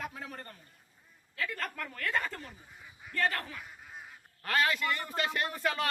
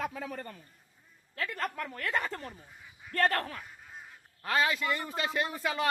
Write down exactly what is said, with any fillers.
লাভ মানে মরে যাবো এটি লাভ মারমো এই জায়গাতে মরমো বিয়ে দাও আমার হাই হাই সেই উস্তা সেই উস্তা